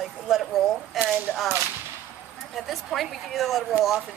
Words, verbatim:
like let it roll, and um, at this point we can either let it roll off and